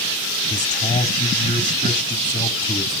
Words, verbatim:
His task eager stretched itself to its